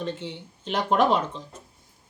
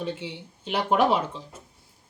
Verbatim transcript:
ఇలా కూడా వాడుకోవచ్చు.